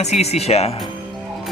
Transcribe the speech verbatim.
Sisi siya.